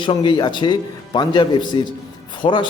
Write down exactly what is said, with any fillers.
সঙ্গেই আছে পাঞ্জাব এফসির ফরাসি